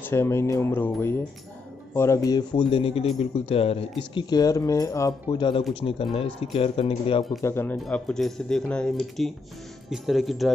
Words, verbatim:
छः महीने उम्र हो गई है और अब ये फूल देने के लिए बिल्कुल तैयार है। इसकी केयर में आपको ज़्यादा कुछ नहीं करना है। इसकी केयर करने के लिए आपको क्या करना है, आपको जैसे देखना है मिट्टी इस तरह की ड्राई